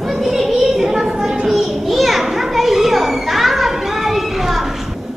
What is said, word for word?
По телевизору посмотри. Нет, надо ее. Там одна реклама.